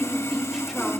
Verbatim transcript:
beach trough.